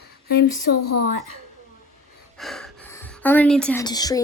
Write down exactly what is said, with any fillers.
I'm so hot. I'm gonna need to have to stream.